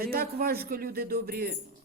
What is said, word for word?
Так важко, люди добрі,